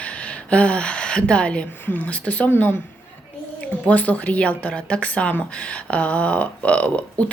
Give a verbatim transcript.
Далі, стосовно послуг ріелтора, так само